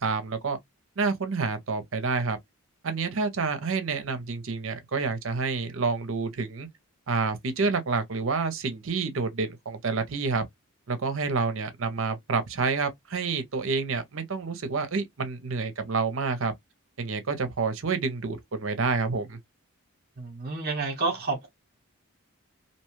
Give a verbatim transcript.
ตามแล้วก็น่าค้นหาต่อไปได้ครับอันเนี้ยถ้าจะให้แนะนำจริงๆเนี่ยก็อยากจะให้ลองดูถึงอ่าฟีเชอร์หลักๆหรือว่าสิ่งที่โดดเด่นของแต่ละที่ครับแล้วก็ให้เราเนี่ยนำมาปรับใช้ครับให้ตัวเองเนี่ยไม่ต้องรู้สึกว่าเฮ้ยมันเหนื่อยกับเรามากครับอย่างเงี้ยก็จะพอช่วยดึงดูดคนไว้ได้ครับผมอืมยังไงก็ขอบ